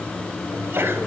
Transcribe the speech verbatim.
(no speech)